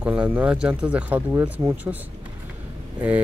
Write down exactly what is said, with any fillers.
con las nuevas llantas de Hot Wheels, muchos. Eh,